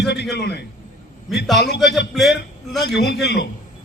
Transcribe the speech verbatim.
साठी गेलो नाही, मी तालुक्याच्या प्लेअरना घेऊन गेलो.